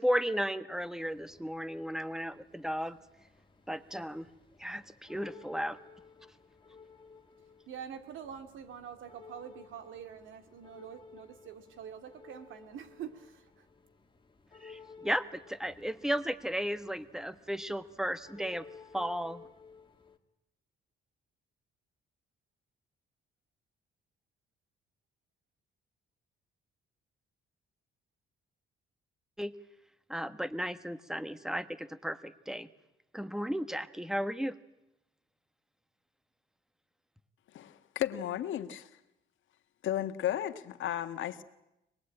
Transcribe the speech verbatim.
forty-nine earlier this morning when I went out with the dogs. But um, yeah, it's beautiful out. Yeah, and I put a long sleeve on. I was like, I'll probably be hot later. And then I noticed it was chilly. I was like, okay, I'm fine then. Yep, it, it feels like today is like the official first day of fall. Uh, but nice and sunny, so I think it's a perfect day. Good morning, Jackie. How are you? Good morning. Doing good. Um, I